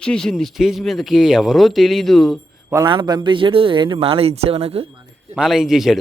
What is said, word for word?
వచ్చేసింది స్టేజ్ మీదకి, ఎవరో తెలీదు. వాళ్ళ నాన్న పంపేశాడు. ఏంటి మాల ఇచ్చావు నాకు, మాల ఏం చేశాడు.